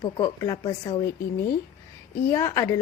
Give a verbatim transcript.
Pokok kelapa sawit ini, ia adalah